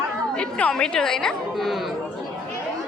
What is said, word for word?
Tomato তাই না?